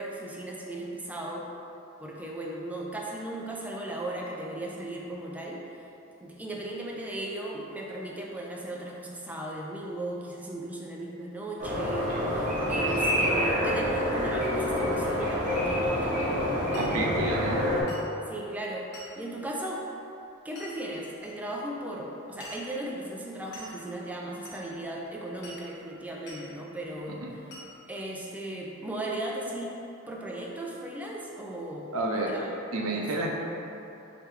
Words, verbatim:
oficina si bien es pesado, porque bueno, no, casi nunca salgo a la hora que debería salir como tal. Independientemente de ello, me permite poder hacer otras cosas sábado y domingo, quizás incluso en la misma noche. Sí, claro. Y en tu caso, ¿qué prefieres? ¿El trabajo por...? O sea, entiendo que quizás el trabajo en oficina te da más estabilidad económica definitivamente, ¿no? Pero, uh-huh. este, ¿modalidad así por proyectos freelance o...? A ver, si me dijeras